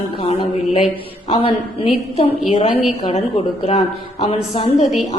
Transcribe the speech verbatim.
காணவில்லை. அவன் நித்தம் இறங்கி கடன் கொடுக்கிறான். அவன் சந்ததி